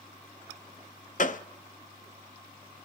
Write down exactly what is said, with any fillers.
(no speech)